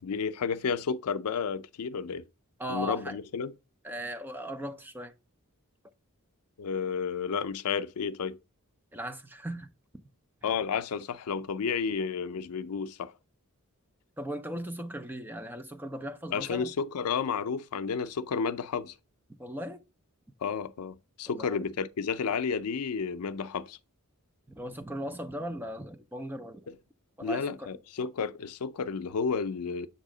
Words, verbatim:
دي ايه؟ حاجة فيها سكر بقى كتير ولا ايه؟ اه مربى ح... مثلا؟ آه، قربت شويه. آه لا مش عارف ايه طيب. العسل. اه العسل صح، لو طبيعي مش بيبوظ صح. طب وانت قلت سكر ليه؟ يعني هل السكر ده بيحفظ عشان مثلا؟ السكر اه معروف عندنا السكر مادة حافظة. والله. اه اه طب السكر ده بالتركيزات العالية دي مادة حافظة. اللي هو السكر الوسط ده ولا البنجر ولا ولا لا عايز لا سكر؟ السكر السكر اللي هو